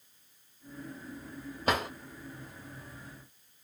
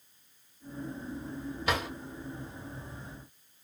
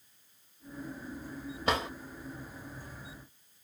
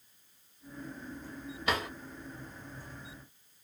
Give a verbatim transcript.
(no speech)